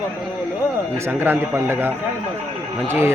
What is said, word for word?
ఈ సంక్రాంతి పండుగ మంచి